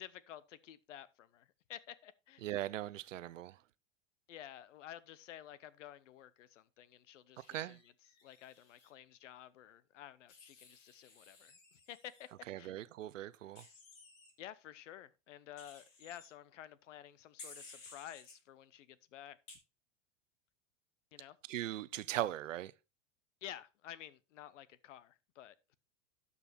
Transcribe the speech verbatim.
difficult to keep that from her. Yeah, no, understandable. Yeah, w I'll just say, like, I'm going to work or something, and she'll just Okay. assume it's, like, either my claims job or I don't know, she can just assume whatever. Okay, very cool, very cool. Yeah, for sure, and, uh, yeah, so I'm kinda planning some sorta surprise for when she gets back. You know? To to tell her, right? Yeah, I mean, not like a car, but